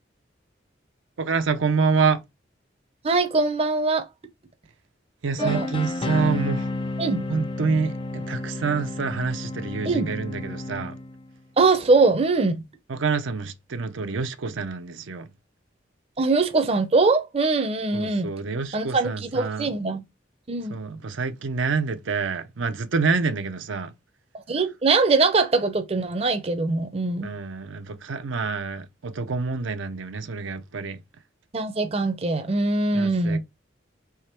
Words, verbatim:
岡田さん、こんばんは。はい、こんばんは。いや、最近さ、もう、うん、本当にたくさんさ、話してる友うん。人がいるんだけどさ、あ、そう、うん。若菜さんも知ってるの通り、よしこさんなんですよ。あ、よしこさんとうんうんうん。そうそう。で、よしこさん話聞いてほしいさ、んだ。うん。そう、やっぱ最近悩んでて、まあずっと悩んでんだけどさ、ず悩んでなかったことっていうのはないけども、ううん。ん、やっぱか、まあ、男問題なんだよね、それがやっぱり。男性関係。う男性、ーん。